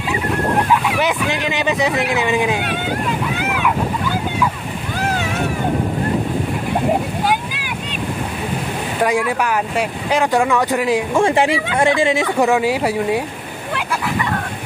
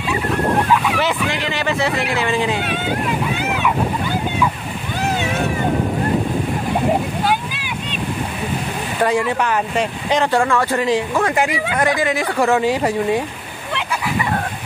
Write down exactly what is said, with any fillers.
Wes, neng kene wes, wes neng kene, neng kene. Trayone pantai. Eh rada ono aja rene. Engko ngenteni rene-rene segorone banyune.